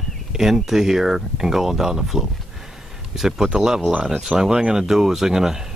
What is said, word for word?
into here and going down the flue. He said put the level on it. So what I'm going to do is I'm going to